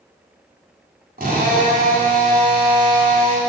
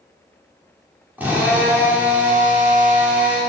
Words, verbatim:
(no speech)